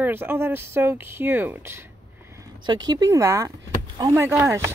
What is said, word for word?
Oh, that is so cute. So keeping that. Oh my gosh,